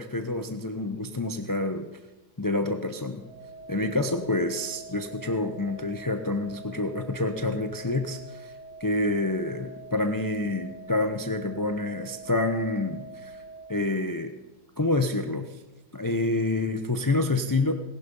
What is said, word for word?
respeto bastante el gusto musical de la otra persona. En mi caso, pues yo escucho, como te dije, actualmente escucho, escucho a Charlie X C X, que para mí cada música que pone es tan, eh, ¿cómo decirlo? Eh, fusiona su estilo